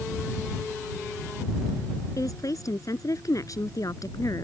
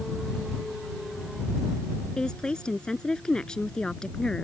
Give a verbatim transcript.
It is placed in sensitive connection with the optic nerve.